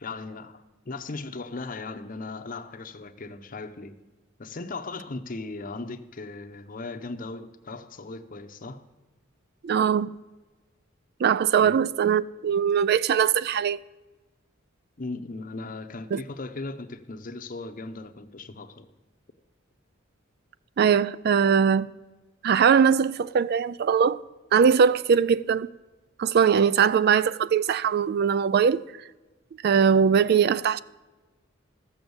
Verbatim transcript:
يعني نفسي مش بتروح لها، يعني ان انا العب حاجه شبه كده، مش عارف ليه. بس انت اعتقد كنت عندك آه، هوايه جامده قوي، بتعرفي تصوري كويس، صح؟ اه، بعرف اصور بس انا ما بقتش انزل حاليا. م- انا كان بس في فتره كده كنت بتنزلي صور جامده، انا كنت بشوفها بصراحه. ايوه، أه هحاول انزل الفترة الجاية ان شاء الله. عندي صور كتير جدا اصلا، يعني ساعات ببقى عايزة افضي مساحة من الموبايل. أه وباجي افتح